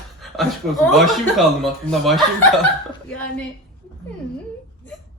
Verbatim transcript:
Aşk olsun. Vahşi mi kaldım aklımda? Vahşi mi kaldım? Yani... Hmm.